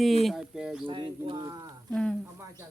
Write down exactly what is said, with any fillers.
ดีเอามาจาก